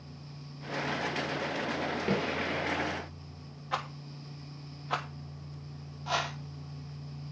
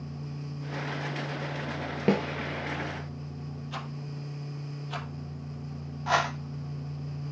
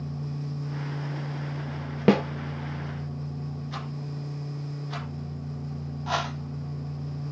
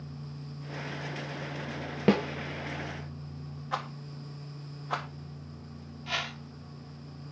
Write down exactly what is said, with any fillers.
(no speech)